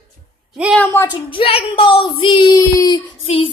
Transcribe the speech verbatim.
Then I'm watching Dragon Ball Z season